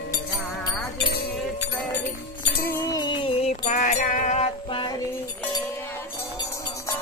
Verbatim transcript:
Rajeshwari Shri परात्परी।